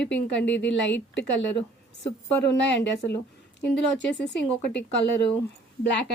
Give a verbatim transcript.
Pink అండి, ఇది light colour, super ఉన్నాయండి అసలు. ఇందులో వచ్చేసేసి ఇంకొకటి కలరు బ్లాక్